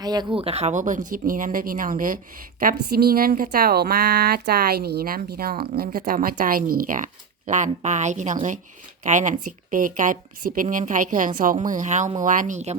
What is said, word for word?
ใครอยากคู่กับเขาว่าเบิ่งคลิปนี้น้ำเด้อพี่น้องเด้อกับสิมีเงินข้าเจ้ามาจ่ายหนีน้ำพี่น้องเงินข้าเจ้ามาจ่ายหนีกะล้านปลายพี่น้องเอ้ยกายนั่นสิเปกายสิเป็นเงินขายเครื่องสองมือเฮามือว่านี่กับ